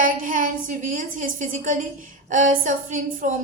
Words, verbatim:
right hand reveals he is physically uh, suffering from